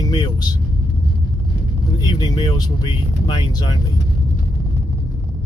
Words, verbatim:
meals. And evening meals will be mains only.